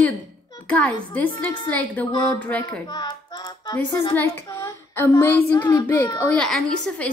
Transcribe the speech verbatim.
Dude, guys, this looks like the world record. This is like amazingly big. Oh yeah, and Yusuf is